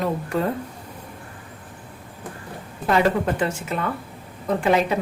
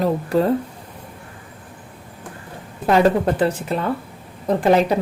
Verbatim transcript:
உப்பு. இப்போ அடுப்பு பற்ற வச்சுக்கலாம். ஒரு லைட்டாக